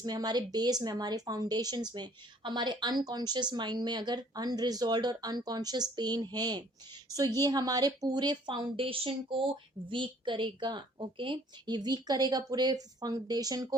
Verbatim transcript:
में, हमारे बेस में, हमारे फाउंडेशंस में, हमारे अनकॉन्शियस माइंड में अगर अनरिजॉल्व्ड और अनकॉन्शियस पेन है, सो ये हमारे पूरे फाउंडेशन को वीक करेगा। ओके, ये वीक करेगा पूरे फाउंडेशन को।